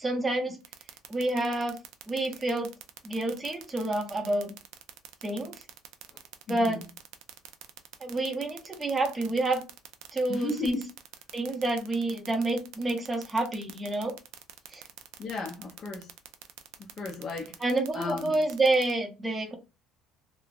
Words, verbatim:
Sometimes we have we feel guilty to laugh about things, but Mhm. we we need to be happy. We have to see s- things that we that make makes us happy, you know. Yeah, of course. Of course, like And who who um is the the